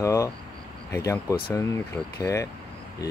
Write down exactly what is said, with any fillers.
배경꽃은 그렇게